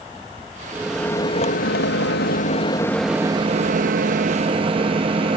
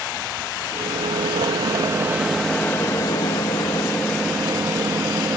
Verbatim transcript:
(no speech)